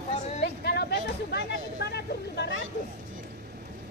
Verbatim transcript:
Kalau besok sebanyak itu dua ratus, lima ratus.